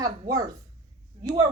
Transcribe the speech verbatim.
have worth. You are